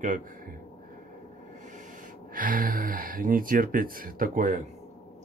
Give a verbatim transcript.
как не терпеть такое.